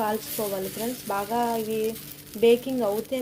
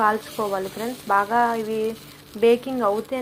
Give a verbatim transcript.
కాల్చుకోవాలి ఫ్రెండ్స్. బాగా ఇవి బేకింగ్ అవుతే